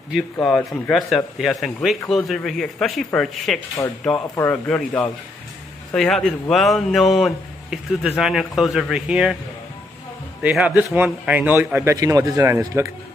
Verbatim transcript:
do uh, some dress up. They have some great clothes over here, especially for a chick or a dog, for a girly dog. So you have these well-known exclusive designer clothes over here. They have this one. I know. I bet you know what this design is. Look.